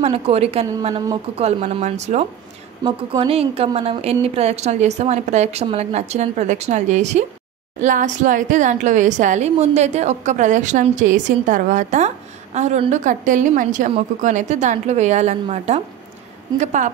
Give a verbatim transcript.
మన కోరికని మనం మొక్కుకోవాలి మన మనసులో. మొక్కుకొని ఇంకా మనం ఎన్ని ప్రదక్షిణాలు చేస్తామో అన్ని ప్రదక్షిణ మనకు నచ్చిన ప్రదక్షిణాలు చేసి లాస్ట్లో అయితే దాంట్లో వేసేయాలి. ముందైతే ఒక్క ప్రదక్షిణం చేసిన తర్వాత ఆ రెండు కట్టెల్ని మంచిగా మొక్కుకొని అయితే దాంట్లో వేయాలన్నమాట. ఇంకా పాప